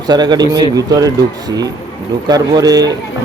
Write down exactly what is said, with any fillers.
সারাগাড়ি ভিতরে ঢুকছি, ঢোকার পরে